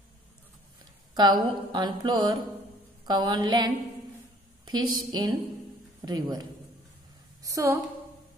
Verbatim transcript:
Cow on floor, cow on land, fish in river. So